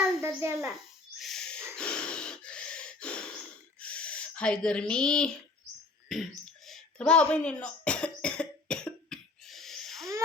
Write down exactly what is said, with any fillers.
त्याला हाय गरमी तर भाऊ बहिणींनो